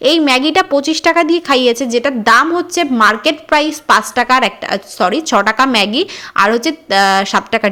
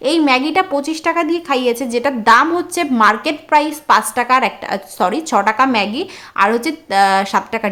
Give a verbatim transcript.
এই ম্যাগিটা পঁচিশ টাকা দিয়ে খাইয়েছে, যেটার দাম হচ্ছে মার্কেট প্রাইস পাঁচ টাকার একটা, সরি ছ টাকা ম্যাগি আর হচ্ছে সাত টাকা